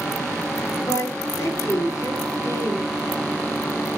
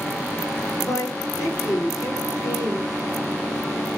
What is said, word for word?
Poi, settente,